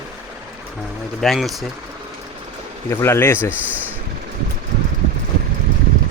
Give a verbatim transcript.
இது பேங்கிள்ஸு, இது ஃபுல்லாக லேசஸ்.